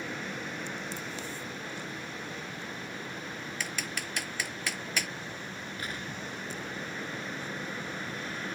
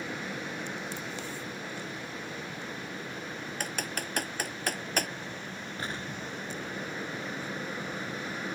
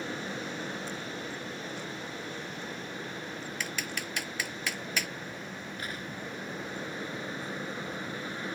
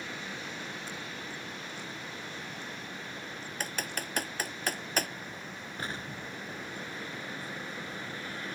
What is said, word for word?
(no speech)